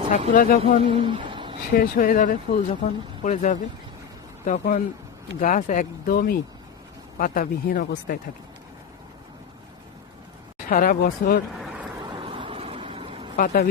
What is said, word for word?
Sakura যখন শেষ হয়ে যাবে, ফুল যখন পড়ে যাবে, তখন গাছ একদমই পাতাবিহীন অবস্থায় থাকে। সারা বছর পাতা